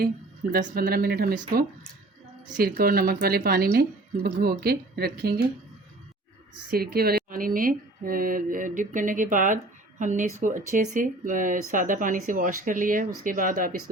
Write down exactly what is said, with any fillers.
दस पंद्रह मिनट हम इसको सिरके और नमक वाले पानी में भिगो के रखेंगे। सिरके वाले पानी में डिप करने के बाद हमने इसको अच्छे से सादा पानी से वॉश कर लिया है। उसके बाद आप इसको